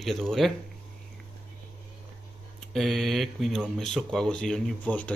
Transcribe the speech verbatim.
e quindi l'ho messo qua così ogni volta